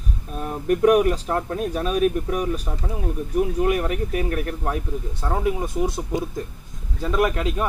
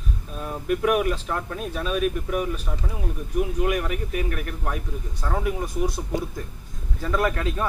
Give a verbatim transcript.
பிப்ரவரியில் ஸ்டார்ட் பண்ணி ஜனவரி பிப்ரவரியில் ஸ்டார்ட் பண்ணி உங்களுக்கு ஜூன் ஜூலை வரைக்கும் தேன் கிடைக்கிறதுக்கு வாய்ப்பு இருக்குது. சரௌண்டிங் உள்ள சோர்ஸை பொறுத்து ஜென்ரலாக கிடைக்கும்.